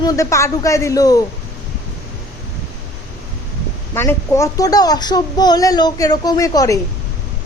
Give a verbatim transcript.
মধ্যে পা ঢুকাই দিল। মানে কতটা অসভ্য হলে লোক এরকমই করে।